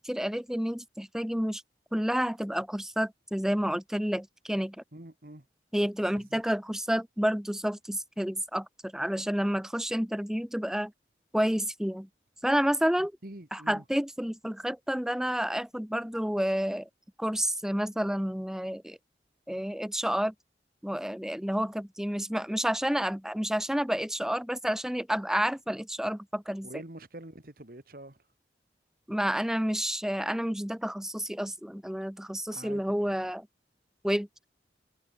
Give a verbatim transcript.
كتير قالت لي إن أنتِ بتحتاجي مش كلّها هتبقى كورسات زي ما قُلت لك technical. إمم، إمم. هي بتبقى محتاجة كورسات برضه soft skills أكتر، علشان لمّا تخُش interview تبقى كويس فيها. فأنا مثلًا أكيد، إمم. حطّيت في ال في الخطة إن أنا آخُد برضه كورس مثلًا آآ إتش آر و اللي هو كابتن مش م مش عشان أبقى مش عشان أبقى إتش آر بس علشان يبقى أبقى عارفة الإتش آر بيفكّر وإيه إزاي. المشكلة إن أنتِ تبقي إتش آر؟ ما أنا مش أنا مش ده تخصُّصي أصلًا، أنا تخصُّصي اللي عادي. هو web